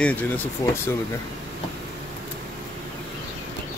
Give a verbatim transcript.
Engine, it's a four cylinder.